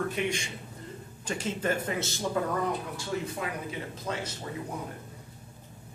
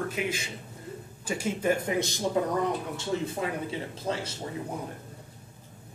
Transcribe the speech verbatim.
lubrication to keep that thing slipping around until you finally get it placed where you want it.